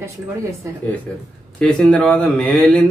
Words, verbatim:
టెస్టులు కూడా చేశారు చేశారు చేసిన తర్వాత మేము వెళ్ళింది